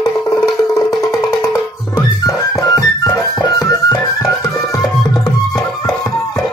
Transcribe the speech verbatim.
(no speech)